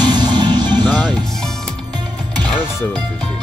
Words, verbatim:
Nice. Another seven fifty.